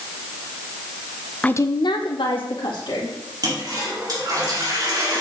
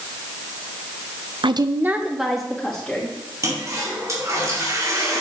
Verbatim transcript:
I do not advise the custard.